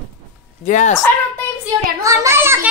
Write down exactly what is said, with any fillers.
Yes. Ano team yun yan? Ano